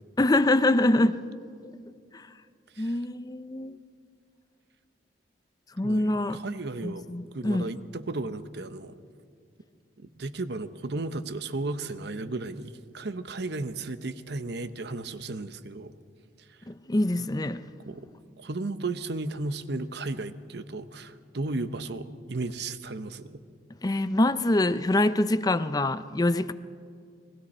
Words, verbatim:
へえ、そんな、海外は僕まだ行っうん。たことがなくて、あの、できればあの子供たちが小学生の間ぐらいに一回は海外に連れて行きたいねっていう話をしてるんですけど、いいですね。こう、子供と一緒に楽しめる海外っていうと、どういう場所をイメージされます？えーまず、フライト時間がよじかん